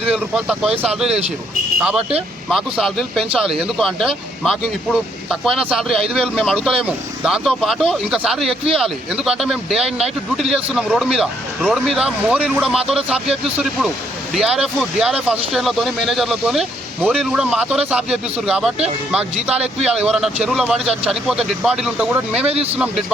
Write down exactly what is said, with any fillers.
వేల రూపాయలు తక్కువ శాలరీలు వేసారు కాబట్టి మాకు శాలరీలు పెంచాలి. ఎందుకు అంటే మాకు ఇప్పుడు తక్కువైన శాలరీ ఐదు వేలు మేము అడుగుతలేము, దాంతోపాటు ఇంకా శాలరీ ఎక్కువ ఇవ్వాలి. ఎందుకంటే మేము డే అండ్ నైట్ డ్యూటీలు చేస్తున్నాం రోడ్డు మీద. రోడ్డు మీద మోరీలు కూడా మాతోనే సాఫ్ చేపిస్తారు. ఇప్పుడు డిఆర్ఎఫ్ డిఆర్ఎఫ్ అసిస్టెంట్లతో మేనేజర్లతో మోరీలు కూడా మాతోనే సాఫ్ చేపిస్తారు. కాబట్టి మాకు జీతాలు ఎక్కువ ఇవ్వాలి. ఎవరైనా చెరువులో పడి చనిపోతే డెడ్ బాడీలు ఉంటే కూడా మేమే తీస్తున్నాం. డెడ్